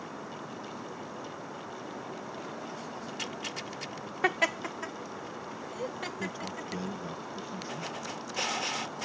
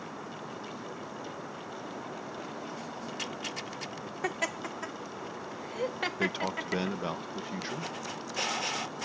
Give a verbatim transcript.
They talk to Ben about the future?